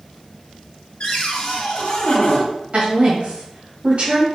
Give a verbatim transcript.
At links, return